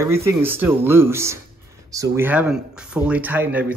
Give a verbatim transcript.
Everything is still loose, so we haven't fully tightened everything.